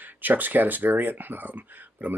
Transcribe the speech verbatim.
Chuck's Caddis variant, um, but I'm